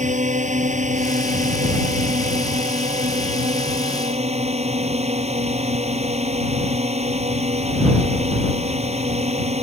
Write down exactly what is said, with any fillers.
(no speech)